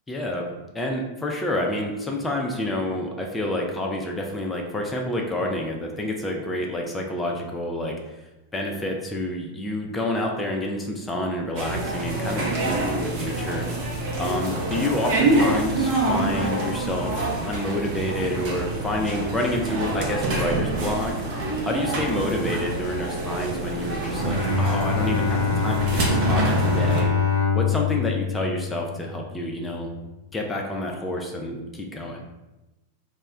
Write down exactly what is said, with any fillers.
Yeah, and for sure, I mean, sometimes, you know, I feel like hobbies are definitely like, for example, like gardening, and I think it's a great like psychological like benefit to you going out there and getting some sun and relaxing and kind of being with nature. Um, do you oftentimes find yourself unmotivated or finding running into, I guess, writer's block? How do you stay motivated during those times when you're just like, oh, I don't even have the time to do this project today? What's something that you tell yourself to help you, you know, get back on that horse and keep going?